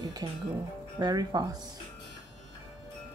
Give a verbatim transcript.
you can go very fast.